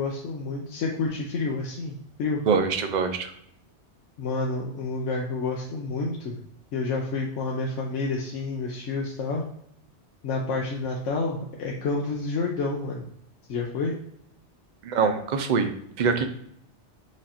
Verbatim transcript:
Gosto muito. Você curte frio assim? Frio? Gosto, gosto. Mano, um lugar que eu gosto muito, e eu já fui com a minha família, assim, meus tios e tal, na parte de Natal, é Campos do Jordão, mano. Você já foi? Não, nunca fui. Fica aqui.